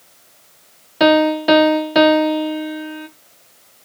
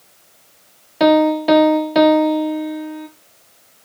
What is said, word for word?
(no speech)